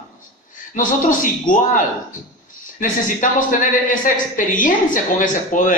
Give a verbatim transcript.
Nosotros igual necesitamos tener esa experiencia con ese poder.